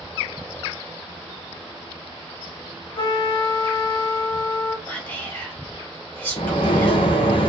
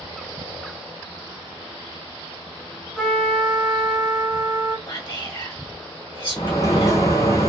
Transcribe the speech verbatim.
Madera es pura.